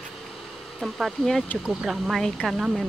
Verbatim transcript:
Tempatnya cukup ramai karena memang